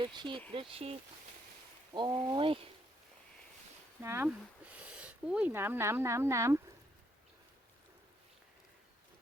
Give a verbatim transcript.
เดือดฉีดเดือดฉีดโอ้ยน้ำอุ้ยน้ำน้ำน้ำน้